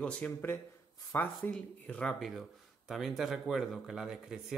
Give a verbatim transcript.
Digo siempre fácil y rápido. También te recuerdo que en la descripción